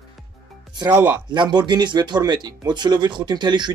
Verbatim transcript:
ძრავა ლამბორგინის ვე თორმეტი მოცულობით ხუთი ათეული